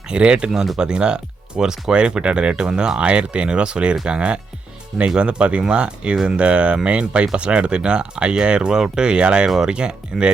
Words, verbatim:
ரேட்டுங்க வந்து பார்த்திங்கன்னா ஒரு ஸ்கொயர் ஃபீட்டோட ரேட்டு வந்து ஆயிரத்தி ஐநூறுரூவா சொல்லியிருக்காங்க. இன்றைக்கி வந்து பார்த்திங்கன்னா இது இந்த மெயின் பைபாஸ்லாம் எடுத்துக்கிட்டால் ஐயாயிரரூவா விட்டு ஏழாயிரரூவா வரைக்கும் இந்த